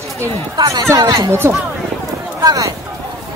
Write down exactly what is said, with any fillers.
给你，大概怎么种？大概。